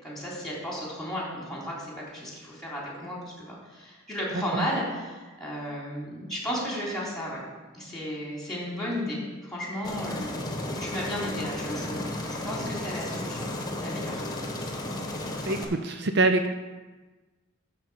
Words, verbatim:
Comme ça, si elle pense autrement, elle comprendra que c'est pas quelque chose qu'il faut faire avec moi parce que, bah, je le prends Mmh. mal. Hem, je pense que je vais faire ça, ouais. C'est c'est une bonne idée. Franchement, heu, tu m'as bien aidée là. Je je je pense que c'est la solution, la meilleure. Bah, écoute, c'était avec